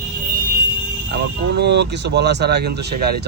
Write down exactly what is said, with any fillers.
আমার কোনো কিছু বলা ছাড়া কিন্তু সে গাড়ি